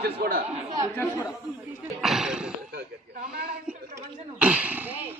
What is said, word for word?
కూడా